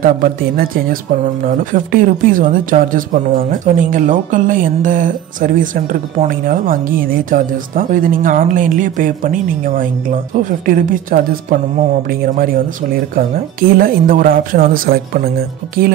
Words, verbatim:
Of birth என்ன changes பண்ணணும்னாலும் fifty rupees வந்து charges பண்ணுவாங்க. ஸோ நீங்கள் லோக்கலில் எந்த சர்வீஸ் சென்டருக்கு போனீங்கனாலும் அங்கேயும் இதே சார்ஜஸ் தான். ஸோ இது நீங்கள் ஆன்லைன்லேயே பே பண்ணி நீங்கள் வாங்கிக்கலாம். ஸோ ஃபிஃப்டி ருபீஸ் சார்ஜஸ் பண்ணுமோ அப்படிங்கிற மாதிரி வந்து சொல்லியிருக்காங்க. கீழே இந்த ஒரு ஆப்ஷனை வந்து செலக்ட் பண்ணுங்கள். கீழே